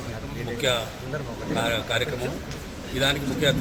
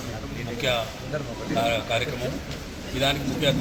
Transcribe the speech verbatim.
ముఖ్య కార్యక్రమం. ఈ దానికి ముఖ్య